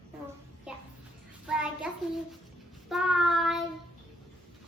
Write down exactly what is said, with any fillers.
So, yeah. But I guess we bye.